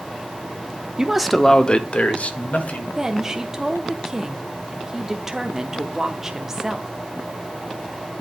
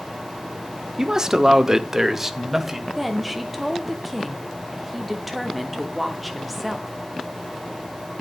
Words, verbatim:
You must allow that there is nothing. Then she told the king, and he determined to watch himself.